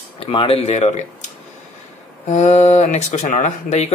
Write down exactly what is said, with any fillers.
ಮಾಡಿಲ್ದೇ ಇರೋರಿಗೆ. Next question ನೋಡೋಣ. The